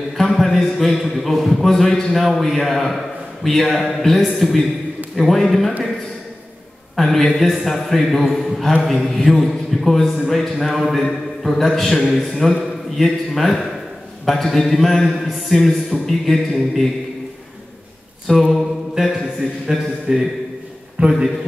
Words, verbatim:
company is going to develop, because right now we are, we are blessed with a wide market, and we are just afraid of having huge, because right now the production is not yet much, but the demand seems to be getting big. So that is it, that is the project.